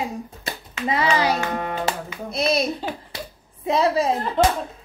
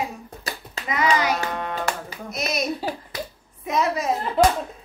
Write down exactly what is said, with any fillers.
Nine, uh, eight, seven,